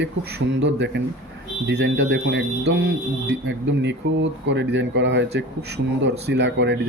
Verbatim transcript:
খুব সুন্দর দেখেন ডিজাইনটা দেখুন, একদম একদম নিখুঁত করে ডিজাইন করা হয়েছে, খুব সুন্দর সিলা করে ডিজাইন।